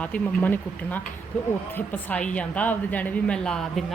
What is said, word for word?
ਤੇ ਮੰਮਾ ਨੇ ਕੁੱਟਣਾ ਤੇ ਉੱਥੇ ਪਸਾਈ ਜਾਂਦਾ ਆਪਦੇ ਜਾਣੇ ਵੀ ਮੈਂ ਲਾ ਦਿੰਨਾ